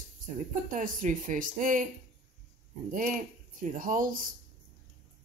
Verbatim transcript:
So we put those through first there and there, through the holes.